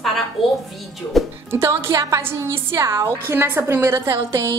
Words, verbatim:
para o vídeo. Então aqui é a página inicial, que nessa primeira tela tem